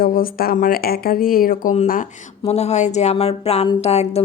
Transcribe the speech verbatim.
অবস্থা আমার একারই এরকম না, মনে হয় যে আমার প্রাণটা একদম